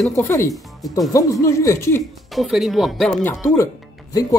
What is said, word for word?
conferir. Então vamos nos divertir conferindo uma bela miniatura? Vem com